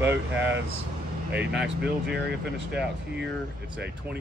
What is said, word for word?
Boat has a nice bilge area finished out here. It's a twenty